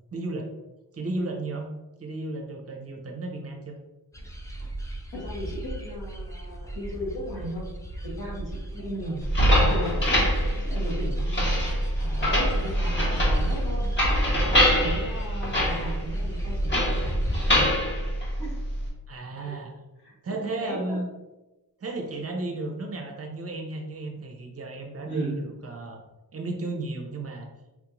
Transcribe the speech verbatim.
Đi du lịch, chị đi du lịch nhiều không? Chị đi du lịch được ờ, nhiều tỉnh ở Việt Nam chưa? Thật ra thì chị thích ờ, đi du lịch nước ngoài hơn. Việt Nam thì chị cũng đi nhiều. Rất là nhiều tỉnh trong nước. Ờ, rất là nhiều tỉnh. À, thế thế Thế um, cơ. thế thì chị đã đi được nước nào rồi ta? Như em nha, như em thì hiện giờ em đã đi được, ờ, em đi chưa nhiều nhưng mà